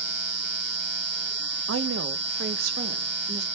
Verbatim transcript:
I know Frank's friend, Miss